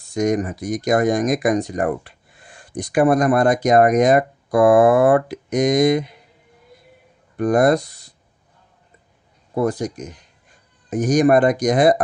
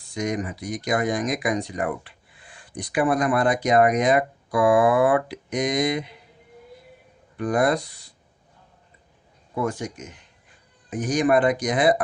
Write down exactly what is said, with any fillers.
Same है, तो ये क्या हो जाएंगे, कैंसिल आउट। इसका मतलब हमारा क्या आ गया, कॉट ए प्लस कोसेक ए, यही हमारा क्या है